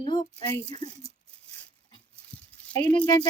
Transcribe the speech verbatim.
Look, ay. Ayun ang ganda